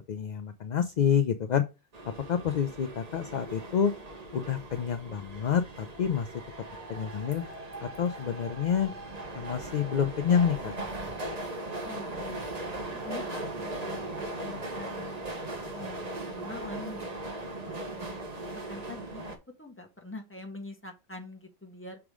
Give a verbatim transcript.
sepertinya makan nasi gitu kan. Apakah posisi Kakak saat itu udah kenyang banget tapi masih tetap pengen ngemil atau sebenarnya, eee, masih belum kenyang nih, Kak? Mhm. Malam gitu. Jadi, eee, makanya tadi aku tuh nggak pernah kayak menyisakan gitu biar